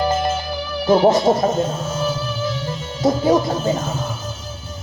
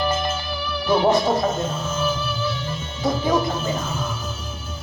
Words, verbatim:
তোর বস্ত্র থাকবে না, তোর কেউ থাকবে না।